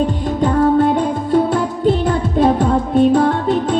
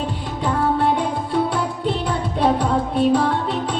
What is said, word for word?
താമരത്തു പത്തിനൊത്ത Fathima